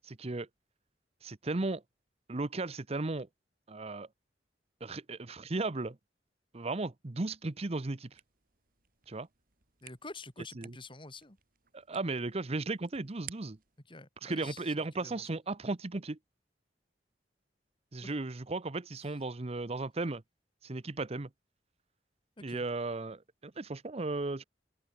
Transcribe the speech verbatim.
C'est que c'est tellement local, c'est tellement euh, ri- friable. Vraiment douze pompiers dans une équipe, tu vois. Et le coach, le Et coach est c'est... pompier sur moi aussi, hein. Ah, mais le coach, mais je l'ai compté, douze, douze. Ok, ouais. Parce que Ouais, les, rempla- et les c'est remplaçants équivalent. sont apprentis pompiers. Ok, Je, je crois qu'en fait, ils sont dans une, dans un thème. C'est une équipe à thème. Et, ok. euh, et ouais, franchement, euh,